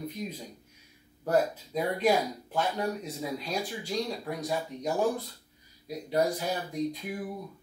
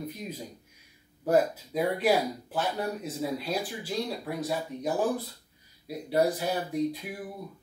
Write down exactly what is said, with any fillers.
confusing. But there again, platinum is an enhancer gene. It brings out the yellows. It does have the two